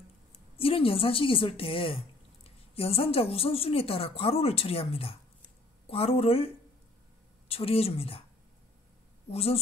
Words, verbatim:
이런 연산식이 있을 때 연산자 우선순위에 따라 괄호를 처리합니다. 괄호를 처리해 줍니다. 우선순위